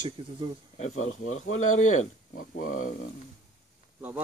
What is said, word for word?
שקט, טוב. איפה הלכו? הלכו לאריאל.